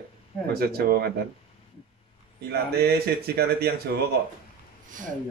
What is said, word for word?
Basa Jawa ngoten. Ilate siji kali tiyang Jawa kok.